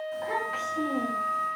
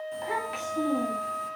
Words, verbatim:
Taksi.